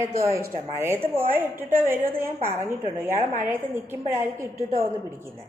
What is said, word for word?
മഴയത്തോ ഇഷ്ടം. മഴയത്ത് പോയ ഇട്ടിട്ടോ വരുമെന്ന് ഞാൻ പറഞ്ഞിട്ടുണ്ട്. ഇയാൾ മഴയത്ത് നിൽക്കുമ്പോഴായിരിക്കും ഇട്ടിട്ടോ ഒന്ന് പിടിക്കുന്നത്.